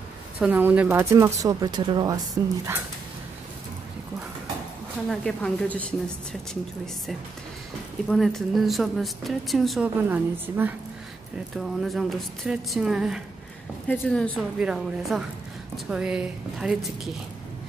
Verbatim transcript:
저는 오늘 마지막 수업을 들으러 왔습니다. 그리고 환하게 반겨주시는 스트레칭 조이쌤. 이번에 듣는 수업은 스트레칭 수업은 아니지만 그래도 어느 정도 스트레칭을 해주는 수업이라고 해서 저의 다리 찢기